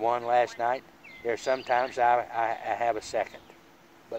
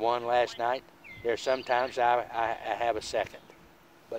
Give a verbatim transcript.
One last night. There are sometimes I, I, I have a second.